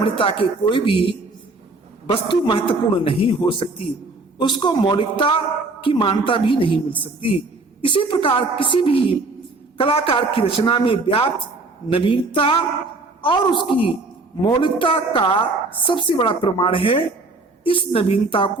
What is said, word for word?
मौलिकता की कोई भी वस्तु महत्वपूर्ण नहीं हो सकती, उसको मौलिकता की मान्यता भी नहीं मिल सकती। इसी प्रकार किसी भी कलाकार की रचना में व्याप्त नवीनता और उसकी मौलिकता का सबसे बड़ा प्रमाण है इस नवीनता को